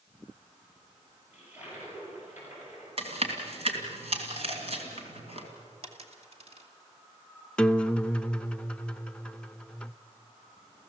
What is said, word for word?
(no speech)